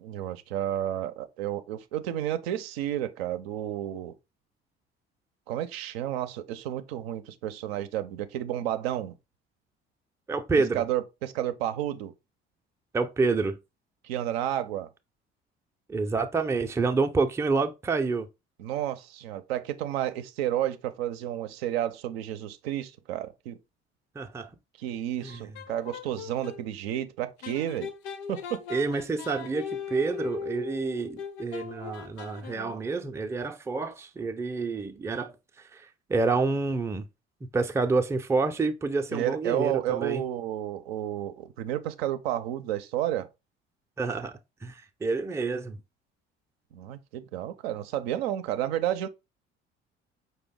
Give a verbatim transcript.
Eu acho que a. Eu, eu, eu terminei na terceira, cara, do. Como é que chama? Nossa, eu sou muito ruim pros personagens da Bíblia. Aquele bombadão, É o Pedro. pescador, pescador parrudo, É o Pedro. que anda na água. Exatamente. Ele andou um pouquinho e logo caiu. Nossa senhora, pra que tomar esteroide pra fazer um seriado sobre Jesus Cristo, cara? Que, que isso? Cara gostosão daquele jeito, pra quê, velho? Ei, mas você sabia que Pedro, ele, eh, na, na real mesmo, ele era forte. Ele era, era um, um pescador assim forte e podia ser um bom Ele é, é guerreiro o, é também. o, o, o primeiro pescador parrudo da história? Ele mesmo. Ah, que legal, cara. Não sabia não, cara. Na verdade, eu,